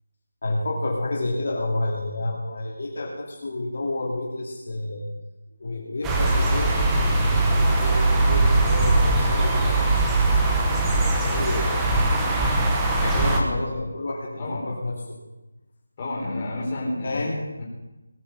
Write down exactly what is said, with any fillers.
هيفكر في حاجة زي كده، أو هي أو هيتعب نفسه ويدور ويدرس آه، وي- ويفهم خلاص بقى كل واحد طبعا، بيفكر في نفسه. طبعا انا مثلا يعني فاهم.